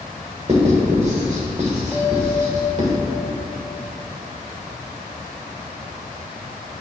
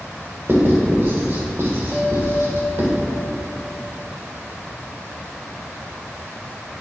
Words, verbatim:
(no speech)